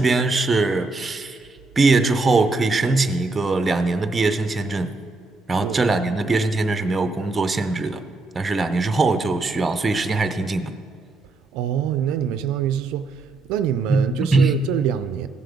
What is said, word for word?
这边是毕业之后可以申请一个两年的毕业生签证，然后这两年的毕业生签证是没有工作限制的，但是两年之后就需要，所以时间还是挺紧的。哦，那你们相当于是说，那你们就是这两年